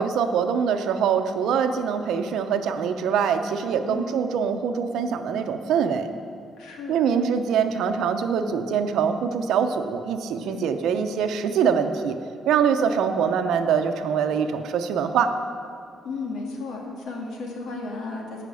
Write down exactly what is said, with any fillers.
绿色活动的时候，除了技能培训和奖励之外，其实也更注重互助分享的那种氛围。市民之间常常就会组建成互助小组，一起去解决一些实际的问题，让绿色生活慢慢的就成为了一种社区文化。嗯，没错，像社区花园啊，大家